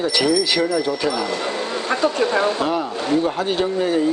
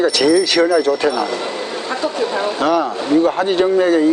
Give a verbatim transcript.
제일 시원하게 좋대 나는. 닭껍질 닮았고. 어, 이거 하지정맥에